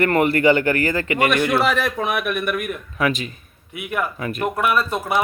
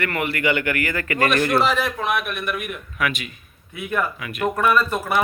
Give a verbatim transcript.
ਤੇ ਮੁੱਲ ਦੀ ਗੱਲ ਕਰੀਏ ਤਾਂ ਕਿੰਨੇ ਦੀ ਹੋ ਜੂ? ਥੋੜਾ ਜਿਹਾ ਪਾਉਣਾ ਕੁਲਜਿੰਦਰ ਵੀਰ। ਹਾਂਜੀ ਠੀਕ ਆ। ਟੋਕਣਾ ਤੇ ਟੋਕਣਾ